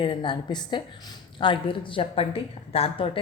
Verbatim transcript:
ఏదైనా అనిపిస్తే ఆ బిరుదు చెప్పండి, దాంతో